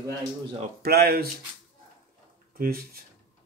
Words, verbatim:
Then I use a pliers, twist